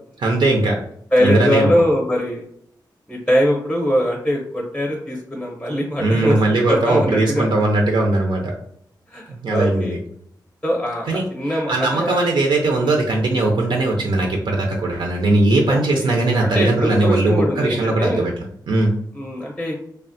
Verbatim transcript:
అంతే ఇంకా. డైరెక్టర్ వెళ్ళలేము. వాళ్ళు మరి "నీ టైమ్ ఇప్పుడు అంటే కొట్టారు తీసుకున్నాం. మళ్ళీ మా టైమ్ హ్మ్. వస్తే మళ్ళీ కొడతాం. కొడతాం" అప్పుడు అన్నట్టుగా తీసుకుంటాం అన్నట్టుగా ఉందన్నమాట. అలా ఓకే. అయింది. సో, ఆ ఆ కానీ చిన్న ఆ మాట నమ్మకం అనేది ఏదైతే ఉందో అది కంటిన్యూ అవ్వుకుంటానే వచ్చింది నాకు ఇప్పటిదాకా కూడాను. నేను ఏ పని ఓకే. చేసినా గాని నా అంటే ఇప్పుడు తల్లిదండ్రులు అనేవాళ్ళు ఒక్క ప్రశ్న ఒక్క విషయంలో కూడా ఏంటంటే అడ్డుపెట్టల. హ్మ్. హ్మ్. అంటే